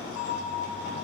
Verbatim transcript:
(no speech)